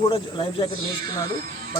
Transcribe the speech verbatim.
కూడా life jacket వేసుకున్నాడు.